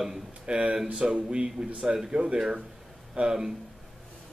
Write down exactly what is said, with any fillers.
Um, and so we, we decided to go there. Um,